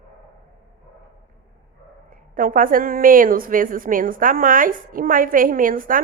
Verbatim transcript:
Então, fazendo menos vezes menos dá mais, e mais vezes menos dá